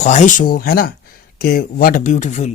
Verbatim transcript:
ख्वाहिश हो, है ना, कि व्हाट ब्यूटीफुल